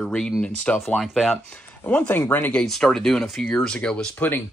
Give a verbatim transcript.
reading and stuff like that. And one thing Renegade started doing a few years ago was putting